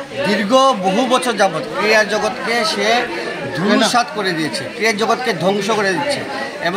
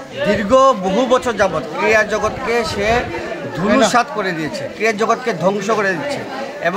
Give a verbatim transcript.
দীর্ঘ বহু বছর যাবৎ ক্রীড়া জগৎকে সে ধূলিসাৎ করে দিয়েছে, ক্রীড়া জগৎকে ধ্বংস করে দিচ্ছে।